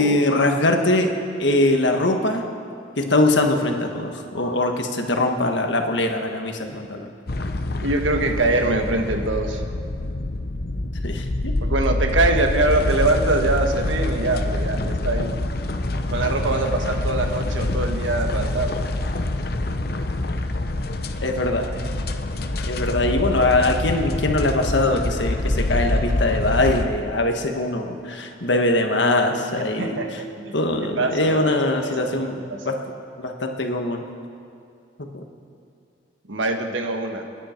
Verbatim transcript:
Eh, rasgarte eh, la ropa que estás usando frente a todos, o, o que se te rompa la, la polera, la camisa, el pantalón. Yo creo que caerme frente a todos. Sí. Porque bueno, te caes y al final te levantas, ya se ve y ya, ya está bien. Con la ropa vas a pasar toda la noche o todo el día rasgado. Es verdad, es verdad. Y bueno, ¿a, a quién, quién no le ha pasado que se, que se cae en la pista de baile? A veces uno bebe de más. Ahí, todo, es una situación bastante común. Mayo, te tengo una.